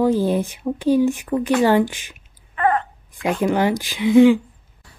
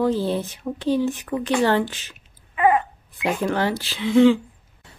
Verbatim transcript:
Oh yes, okay, let's go get lunch. Second lunch.